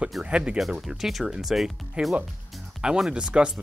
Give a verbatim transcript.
put your head together with your teacher and say, hey, look, I want to discuss the